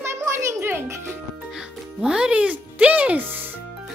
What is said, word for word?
My morning drink. What is this?